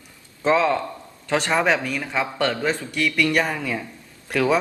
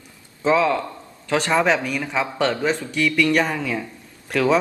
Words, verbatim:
ก็เช้าๆแบบนี้นะครับเปิดด้วยสุกี้ปิ้งย่างเนี่ยถือว่า